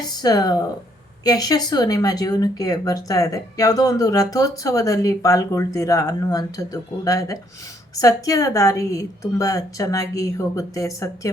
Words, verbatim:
ಯಶಸ್ಸು ನಿಮ್ಮ ಜೀವನಕ್ಕೆ ಬರ್ತಾ ಇದೆ. ಯಾವುದೋ ಒಂದು ರಥೋತ್ಸವದಲ್ಲಿ ಪಾಲ್ಗೊಳ್ತೀರಾ ಅನ್ನುವಂಥದ್ದು ಕೂಡ ಇದೆ. ಸತ್ಯದ ದಾರಿ ತುಂಬ ಚೆನ್ನಾಗಿ ಹೋಗುತ್ತೆ. ಸತ್ಯ